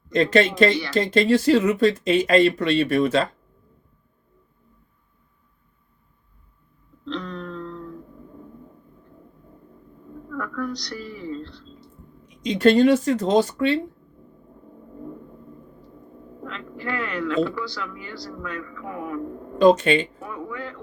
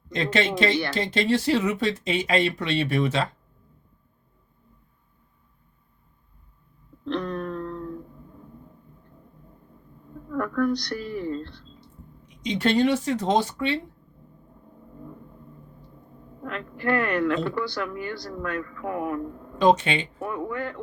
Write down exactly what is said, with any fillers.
Uh, can, can, yeah. can, can you see Rupert A I Employee Builder? Um, I can't see. Can you not see the whole screen? I can, oh. because I'm using my phone. Okay. Where, where